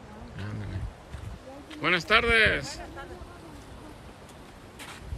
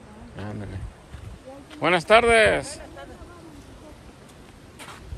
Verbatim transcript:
Ándale. Buenas tardes. Buenas tardes.